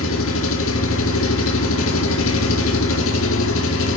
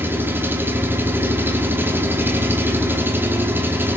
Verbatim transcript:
(no speech)